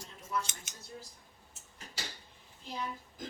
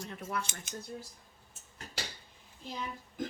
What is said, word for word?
I have to wash my scissors. And